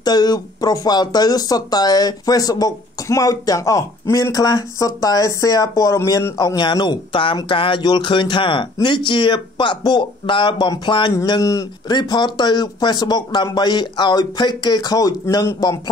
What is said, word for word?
từ profile từ sốt tại Facebook mau chẳng ỏ miền khla sốt tại xe por miền ông nhà nụ tam ca vô khơi thả ní chia bạ bộ đa bom plan nhưng report từ Facebook đam bay ao fake khôi nhưng bom